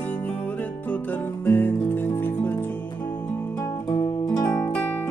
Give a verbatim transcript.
Signore, totalmente